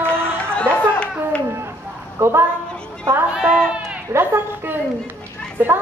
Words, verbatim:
紫くんごばんファースト、紫くん背番